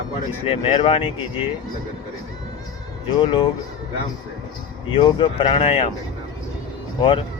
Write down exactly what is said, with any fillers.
इसलिए मेहरबानी कीजिए, जो लोग योग प्राणायाम और